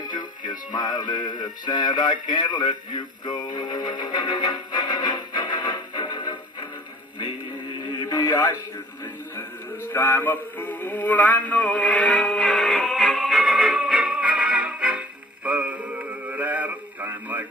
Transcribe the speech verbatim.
To kiss my lips, and I can't let you go. Maybe I should resist, I'm a fool, I know. But at a time like